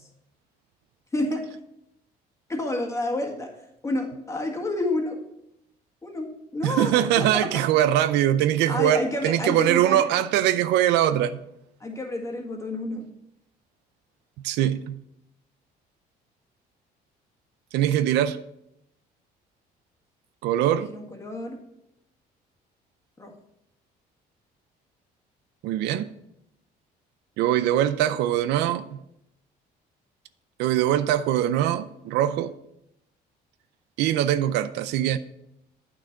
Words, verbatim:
¿Cómo lo da vuelta? Uno. Ay, ¿cómo digo uno? Uno. No. Hay que jugar rápido. Tenéis que jugar. Ay, que, tenéis que poner que uno antes de que juegue la otra. Hay que apretar el botón uno. Sí. Tenéis que tirar. Color. Un color rojo. Muy bien. Yo voy de vuelta, juego de nuevo. Yo voy de vuelta, juego de nuevo. Rojo. Y no tengo carta, así que